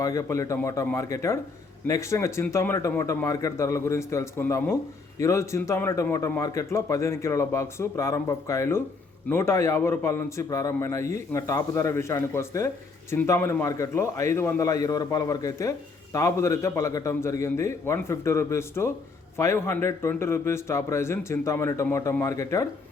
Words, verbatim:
బాగేపల్లి టమాటా market yard. Next ఇంకా చింతామణి టమాటా market ధరల గురించి తెలుసుకుందాము. ఈరోజు చింతామణి టమాటా మార్కెట్లో పదిహేను కిలోల బాక్సు ప్రారంభ కాయలు నూట యాభై రూపాయల నుంచి ప్రారంభమైనాయి. ఇంకా టాప్ ధర విషయానికి వస్తే చింతామణి మార్కెట్లో ఐదు వందల ఇరవై రూపాయల వరకు అయితే టాప్ ధర అయితే పలకటం జరిగింది. One fifty rupees to five hundred twenty rupees top praise in Chintamani tomato market yard.